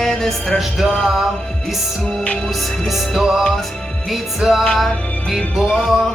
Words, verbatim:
Не страждав Ісус Христос, мій цар, мій Бог.